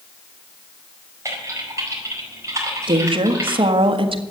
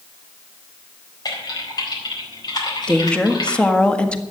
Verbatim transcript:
Danger, sorrow, and